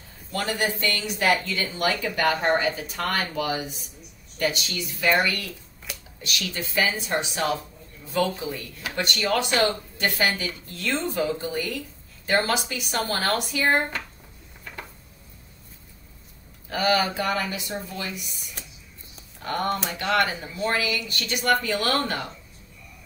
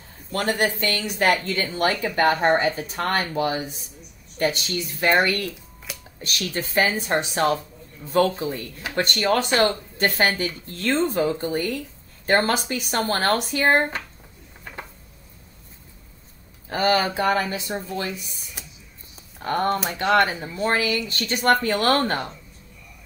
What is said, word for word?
One of the things that you didn't like about her at the time was that she's very, she defends herself vocally, but she also defended you vocally. There must be someone else here. Oh, God, I miss her voice. Oh, my God, in the morning. She just left me alone, though.